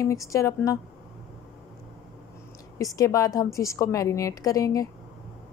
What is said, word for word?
Mixture अपना। इसके बाद हम फ़िश को मैरिनेट करेंगे।